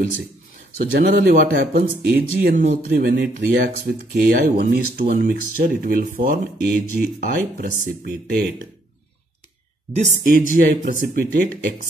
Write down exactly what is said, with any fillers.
We'll see. So generally what happens, A G N O three when it reacts with K I one is to one mixture, it will form A G I precipitate. This A G I precipitate